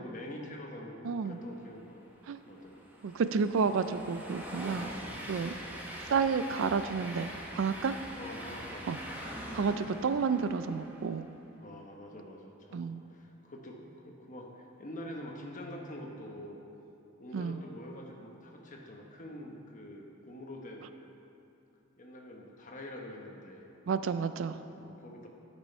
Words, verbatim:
매니 캐러던 어. 했던 기억이 나죠. 그거 들고 와가지고 그거구나. 그 쌀 갈아주는데 방앗간? 어. 가가지고 떡 만들어서 먹고. 아 맞아 맞아. 응. 그것도 그, 그 막 옛날에는 막 김장 같은 것도 응. 옹졸들 모여가지고 다 같이 했잖아. 큰 그 고무로 된 옛날에 뭐 다라이라고 했는데 맞아, 맞아. 어, 거기다